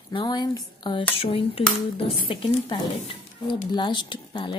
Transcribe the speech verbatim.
Now I am uh, showing to you the second palette, the blushed palette.